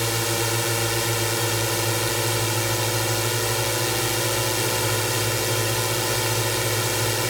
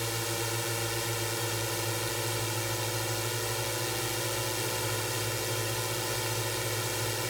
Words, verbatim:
(no speech)